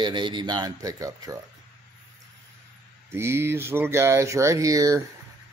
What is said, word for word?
an eighty-nine pickup truck. These little guys right here